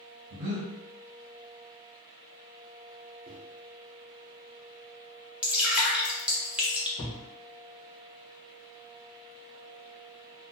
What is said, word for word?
(no speech)